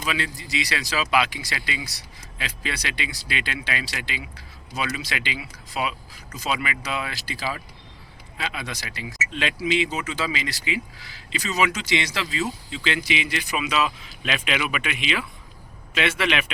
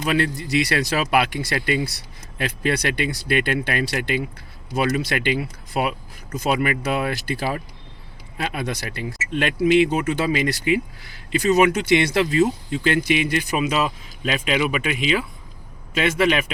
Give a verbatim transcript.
One is G sensor, parking settings, F P S settings, date and time setting, volume setting for to format the S D card, and other settings. Let me go to the main screen. If you want to change the view, you can change it from the left arrow button here. Press the left